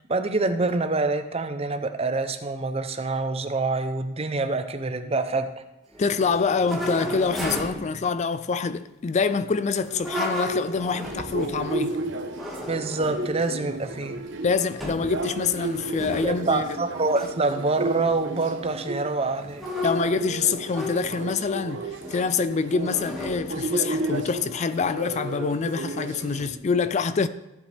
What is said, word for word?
بعد كده كبرنا بقى، لقيت عندنا بقى رسم ومجال صناعي وزراعي، والدنيا بقى كبرت بقى فجأة. تطلع بقى وانت كده، واحنا صغيرين كنا نطلع نقف في واحد دايما كل ما سبحان الله تلاقي قدام واحد بتاع فول وطعميه. بالظبط، لازم يبقى فيه. لازم لو ما جبتش مثلا في ايام، ينفع الصبح واقف لك بره وبرضه عشان يروق عليك. لو ما جبتش الصبح وانت داخل مثلا تلاقي نفسك بتجيب مثلا ايه في الفسحه، بتروح تتحايل بقى على الواقف على الباب، والنبي هطلع اجيب سندوتشات، يقول لك لا هتهرب.